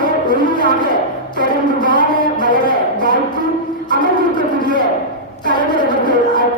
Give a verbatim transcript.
உண்மையாக தொடர்ந்து வாழ வளர வாழ்த்து அமர்ந்திருக்கக்கூடிய தலைவர் அவர்கள்